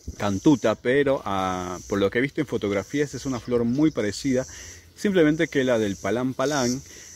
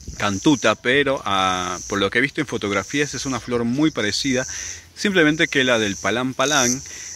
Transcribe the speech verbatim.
Cantuta, pero a, por lo que he visto en fotografías es una flor muy parecida, simplemente que la del Palan Palan